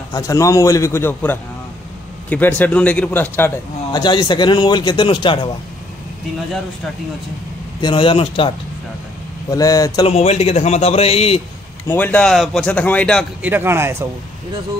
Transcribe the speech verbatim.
अच्छा नवा मोबाइल भी कुछ पूरा कीपैड सेट नु लेकर पूरा स्टार्ट है। अच्छा आज सेकंड हैंड मोबाइल केते नु स्टार्ट है? तीन हजार स्टार्टिंग अछि। तीन हजार नु स्टार्ट स्टार्ट है बोले चलो मोबाइल टिके देखा तापर ई मोबाइल टा पछे देखा एटा एटा काना है सब एटा सब